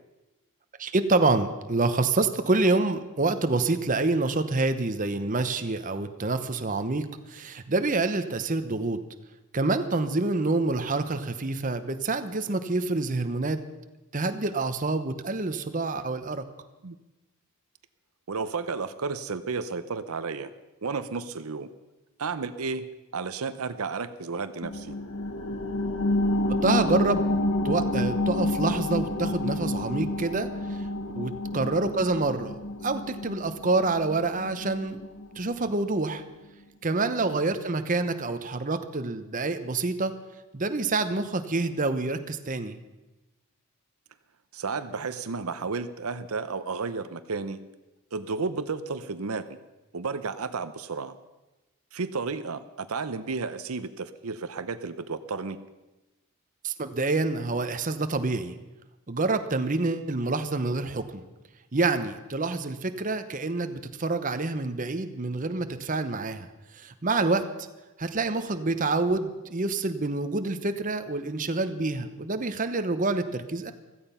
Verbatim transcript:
أكيد طبعًا، لو خصصت كل يوم وقت بسيط لأي نشاط هادي زي المشي أو التنفس العميق، ده بيقلل تأثير الضغوط، كمان تنظيم النوم والحركة الخفيفة بتساعد جسمك يفرز هرمونات تهدي الأعصاب وتقلل الصداع أو الأرق. ولو فجأة الأفكار السلبية سيطرت عليا وأنا في نص اليوم، أعمل إيه علشان أرجع أركز وأهدي نفسي؟ وقتها جرب توق- آه، تقف لحظة وتاخد نفس عميق كده وتكرره كذا مرة أو تكتب الأفكار على ورقة عشان تشوفها بوضوح. كمان لو غيرت مكانك أو اتحركت لدقايق بسيطة ده بيساعد مخك يهدى ويركز تاني. ساعات بحس مهما حاولت أهدى أو أغير مكاني، الضغوط بتفضل في دماغي وبرجع أتعب بسرعة. في طريقة أتعلم بيها أسيب التفكير في الحاجات اللي بتوترني؟ بس مبدئيا هو الإحساس ده طبيعي. جرب تمرين الملاحظة من غير حكم، يعني تلاحظ الفكرة كأنك بتتفرج عليها من بعيد من غير ما تتفاعل معاها. مع الوقت هتلاقي مخك بيتعود يفصل بين وجود الفكرة والانشغال بيها وده بيخلي الرجوع للتركيز